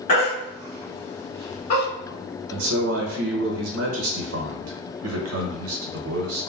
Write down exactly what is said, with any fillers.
And so I fear will His Majesty find, if it comes to the worst.